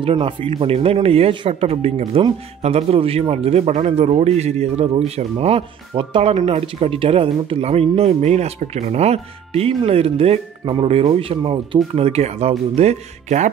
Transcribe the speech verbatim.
இதில் நான் ஃபீல் பண்ணியிருந்தேன். இன்னொன்று ஏஜ் ஃபேக்டர் அப்படிங்கிறதும் அந்த இடத்துல ஒரு விஷயமா இருந்தது. பட் ஆனால் இந்த ரோடி சீரியஸில் ரோஹித் சர்மா ஒத்தாளாக நின்று அடித்து காட்டிட்டார். அது மட்டும் இல்லாமல் இன்னொரு மெயின் ஆஸ்பெக்ட் என்னென்னா, டீமில் இருந்து நம்மளுடைய ரோஹித் சர்மாவை தூக்குனதுக்கே, அதாவது வந்து கேப்டன்